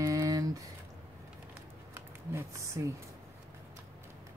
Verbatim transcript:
And let's see.